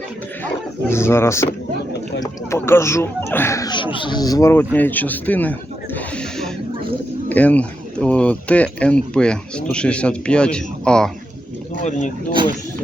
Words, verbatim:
Зараз покажу, що з зворотньої частини. Н, Т Н П сто шістдесят п'ять А.